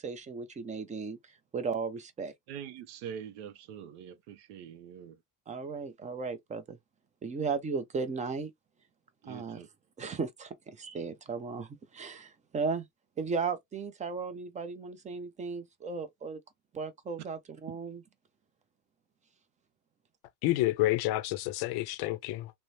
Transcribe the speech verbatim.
Conversation with you, Nadine, with all respect. Thank you, Sage. Absolutely. Appreciate you. All right, all right, brother. Well, you have you a good night. You uh, too. I can't stand Tyrone. Uh, if y'all think Tyrone, anybody want to say anything uh, or before I close out the room? You did a great job, Sister Sage. Thank you.